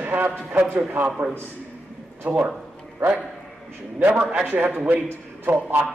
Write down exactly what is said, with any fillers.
have to come to a conference to learn, right? You should never actually have to wait till October.